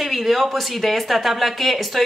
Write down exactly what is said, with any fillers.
video pues y de esta tabla que estoy